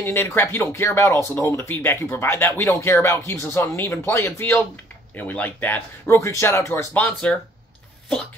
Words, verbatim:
opinionated crap you don't care about. Also, the home of the feedback you provide that we don't care about keeps us on an even playing field, and we like that. Real quick shout out to our sponsor. Fuck.